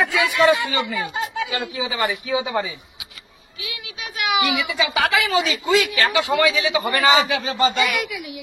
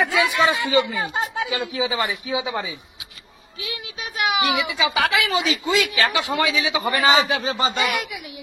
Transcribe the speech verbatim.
Change করার সুযোগ নেই। চলো কি হতে পারে, কি হতে পারে, কি নিতে চাও, কি নিতে চাও তাড়াতাড়ি মোদি কুইক, এত সময় দিলে তো হবে না।